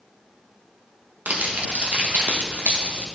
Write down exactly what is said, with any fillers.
(no speech)